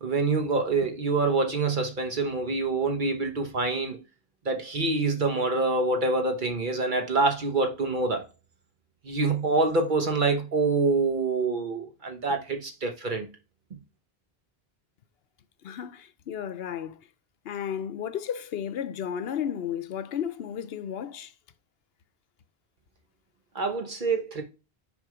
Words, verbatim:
when you go uh, you are watching a suspensive movie, you won't be able to find that he is the murderer or whatever the thing is, and at last you got to know that you all the person like, oh, and that hits different. You're right. And what is your favorite genre in movies? What kind of movies do you watch? I would say